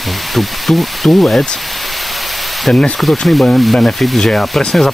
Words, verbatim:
tú, tú, tú vec, ten neskutočný benefit, že ja presne za